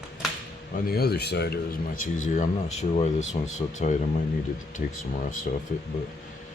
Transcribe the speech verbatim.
On the other side, it was much easier. I'm not sure why this one's so tight. I might need to take some rust off it, but